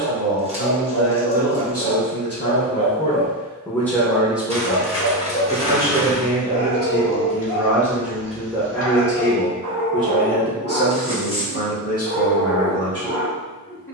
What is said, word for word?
Some play a little episode from the time of my courting, but which I have already spoken of. The friendship I gained under the table gave rise in dream to the under the table, which I had subsequently found a place for in my recollection.